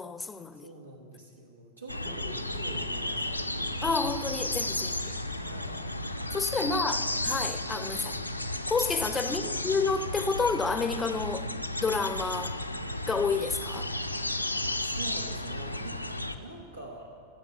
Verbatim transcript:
ああ、そうなんです。そうなんですよ。ちょっと見てみます。ああ、本当にぜひぜひ。そしたらまあ、はい、あ、ごめんなさい。コウスケさん、じゃあ見るのってほとんどアメリカのドラマが多いですか？そうですね。